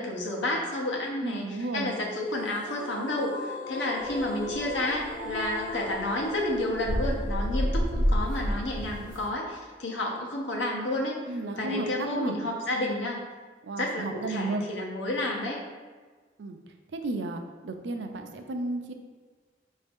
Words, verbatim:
kiểu, rửa bát sau bữa ăn này, Đúng hay rồi. là giặt giũ quần áo, phơi phóng đâu. Thế là khi mà mình chia ra ấy, là kể cả nói rất là nhiều lần luôn, nói nghiêm túc cũng có mà nói nhẹ nhàng cũng có ấy, thì họ cũng không có làm luôn ấy. Ừm, là Phải không đến hợp cái tác, hôm đúng mình không? họp gia đình nha, rất Wow, là họp cụ gia thể đình luôn. thì là mới làm đấy. Ừm, thế thì, ờ, đầu tiên là bạn sẽ phân chia